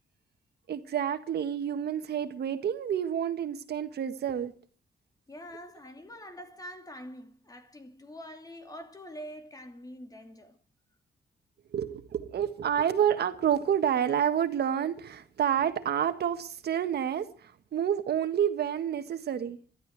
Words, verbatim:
Exactly, humans hate waiting, we want instant result. Yes, animals understand timing. Acting too early or too late can mean danger. If I were a crocodile, I would learn that art of stillness, move only when necessary.